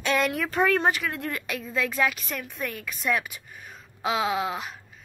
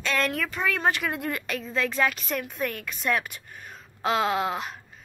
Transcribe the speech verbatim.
And you're pretty much going to do the exact same thing, except, uh,